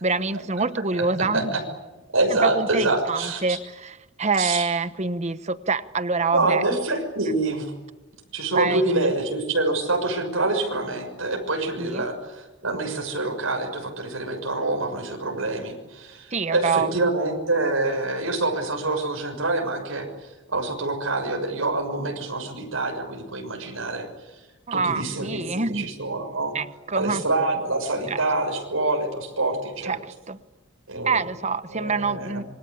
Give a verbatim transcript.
Veramente, sono molto curiosa. Sembra molto Esatto, esatto. interessante. Eh, quindi so cioè, allora No, in vabbè. effetti ci sono Vai, due dimmi. livelli, c'è c'è lo Stato centrale sicuramente e poi c'è Sì. l'il l'amministrazione locale. Tu hai fatto riferimento a Roma con i suoi problemi. Sì, vabbè, ovvio. Effettivamente io stavo pensando solo allo Stato centrale, ma anche allo Stato locale. Vabbè, io al momento sono a Sud Italia, quindi puoi immaginare tutti i Ah, sì? disservizi che ci sono, no? Ecco. Alle strade, la sanità, le Certo. scuole, i trasporti, eccetera. Certo. Eh, lo Quindi, so, sembrano, mhmm, eh